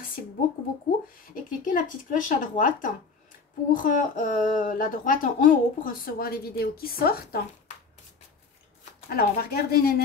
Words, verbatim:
Merci beaucoup, beaucoup. Et cliquez la petite cloche à droite pour euh, la droite en haut pour recevoir les vidéos qui sortent. Alors, on va regarder Néné.